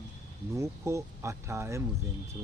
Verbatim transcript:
nuko ata M ventura